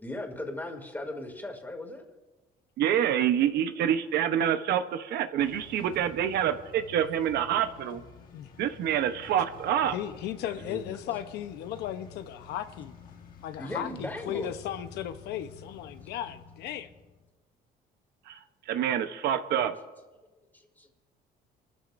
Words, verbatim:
Yeah, because the man stabbed him in his chest, right? Was it? Yeah, he, he said he stabbed him in a self-defense. And if you see what that, they had a picture of him in the hospital. This man is fucked up. He, he took, it, it's like he, it looked like he took a hockey, like a yeah, hockey cleat or something to the face. I'm like, God damn. That man is fucked up.